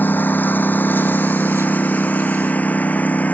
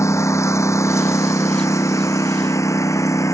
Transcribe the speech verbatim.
(no speech)